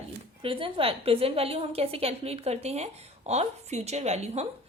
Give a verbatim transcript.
value, present present value हम कैसे calculate करते हैं और फ्यूचर वैल्यू हम